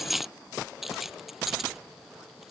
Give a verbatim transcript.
(no speech)